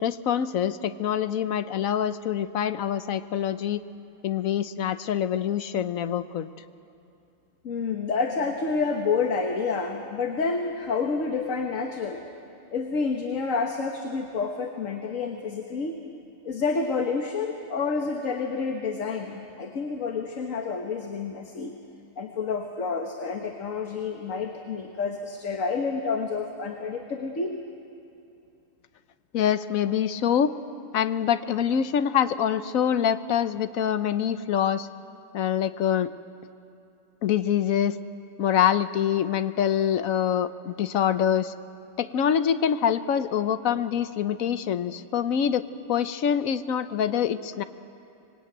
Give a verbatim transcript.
responses, technology might allow us to refine our psychology in ways natural evolution never could. Hmm, that's actually a bold idea. But then, how do we define natural? If we engineer ourselves to be perfect mentally and physically, is that evolution or is it deliberate design? I think evolution has always been messy and full of flaws, and technology might make us sterile in terms of unpredictability. Yes, maybe so. And but evolution has also left us with uh, many flaws, uh, like uh, diseases, morality, mental uh, disorders. Technology can help us overcome these limitations. For me, the question is not whether it's